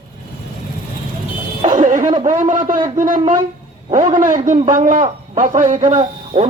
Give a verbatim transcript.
এখানে বইমেলা তো একদিনের নয়, হোক না একদিন বাংলা ভাষা এখানে